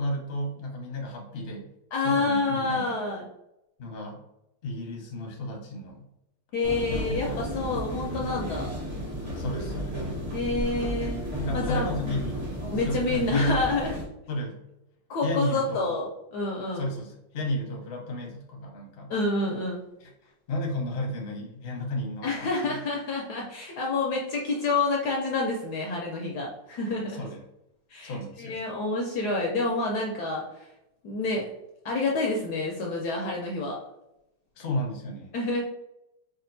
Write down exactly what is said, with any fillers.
あると、なんかみんながハッピーで、ああのがイギリスの人たちの。へえ、やっぱそう、本当なんだ。そうです。へえ、まあじゃあ、めっちゃみんなそれ、ここぞと、うんうん。そうです、そうです。部屋にいると、フラットメイトとかがなんか、うんうんうん。なんでこんな晴れてるのに部屋の中にいるのあ、もうめっちゃ貴重な感じなんですね、晴れの日が。そうです。そうなんですよ。えー、面白い。でもまあなんか、ね、ありがたいですね、そのじゃあ晴れの日は。そうなんですよね。